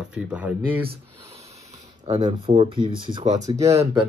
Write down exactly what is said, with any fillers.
feet behind knees. And then four P V C squats again, bend